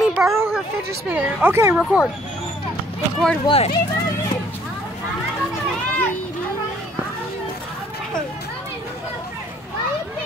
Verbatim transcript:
Let me borrow her fidget spinner. Okay, record. Record what?